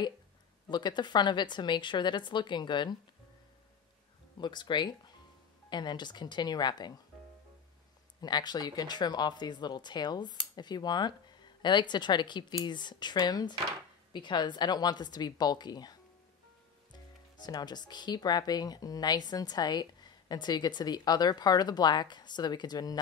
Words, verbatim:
look at the front of it to make sure that it's looking good. Looks great. And then just continue wrapping. And actually you can trim off these little tails if you want. I like to try to keep these trimmed because I don't want this to be bulky. So now just keep wrapping nice and tight until you get to the other part of the black so that we can do another